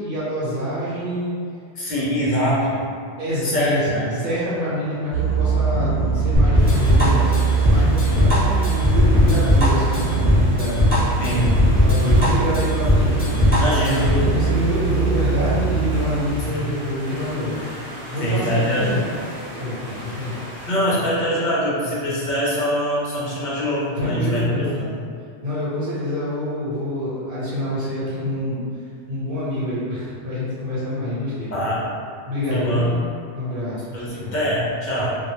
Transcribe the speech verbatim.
e a dosagem Sim, exato. ex eh, Certo. certa pra mim, pra que eu possa ser mais disposto mais disciplinado no no dia a dia, assim, da Sim. eh, muito obrigado aí pela Imagina. eu consegui muito muito verdade e pra mim foi foi valor. Vou Sim, espero te fazer ajudar. Não, espero ter ajudado. Se precisar é só só me chamar de novo, a gente vai conversando. Não, eu com certeza vou vou adicionar você aqui como um um bom amigo aí pra pra gente conversar mais, gostei. Tá, Obrigado, viu. demorou. Um abraço. Tchau, tchau. Até, tchau.